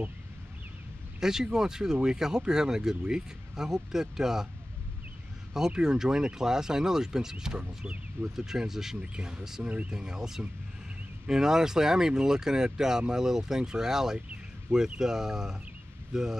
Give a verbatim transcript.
As you're going through the week, I hope you're having a good week. I hope that uh, I hope you're enjoying the class. I know there's been some struggles with with the transition to Canvas and everything else, and and honestly, I'm even looking at uh, my little thing for Allie with uh, the